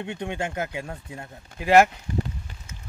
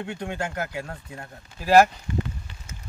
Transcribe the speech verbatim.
B तुम्ही तांकां केन्नाच दिनाकात कित्याक